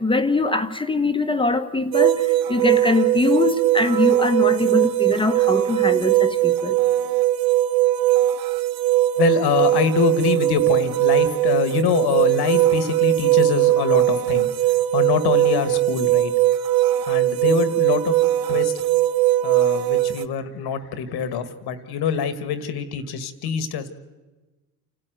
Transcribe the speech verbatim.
When you actually meet with a lot of people, you get confused and you are not able to figure out how to handle such people. Well, uh, I do agree with your point. Life, uh, you know, uh, life basically teaches us a lot of things, or not only our school, right? And there were a lot of twists uh, which we were not prepared of. But you know, life eventually teaches teached us